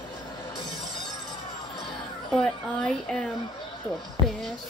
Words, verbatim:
But I am the best.